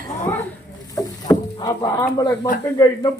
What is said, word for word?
அப்ப ஆம்பளைக்கு மட்டும் கட்டினா